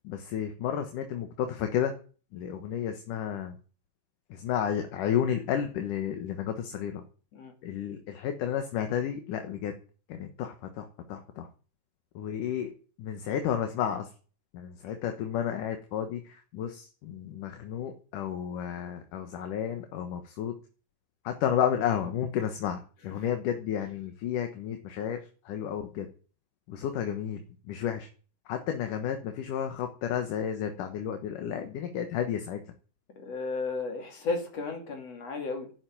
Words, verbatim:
بس في مرة سمعت مقتطفة كده لأغنية اسمها اسمها عي- عيون القلب ل- لنجاة الصغيرة. مم. ال- الحتة اللي أنا سمعتها دي لأ بجد كانت تحفة تحفة تحفة تحفة. وإيه من ساعتها وأنا بسمعها أصلا. يعني من ساعتها طول ما أنا قاعد فاضي، بص، مخنوق أو أو زعلان أو مبسوط، حتى وأنا بعمل قهوة ممكن أسمعها. الأغنية بجد يعني فيها كمية مشاعر حلوة أوي بجد، بصوتها جميل مش وحش. حتى النغمات مفيش ولا خبط رزع زي بتاع دلوقتي، لا لا، الدنيا كانت هادية ساعتها. آه، احساس كمان كان عالي قوي.